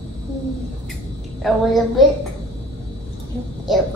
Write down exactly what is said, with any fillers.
A little bit. Yep. Yep.